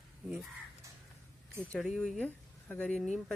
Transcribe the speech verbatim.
ये ये चढ़ी हुई है। अगर ये नीम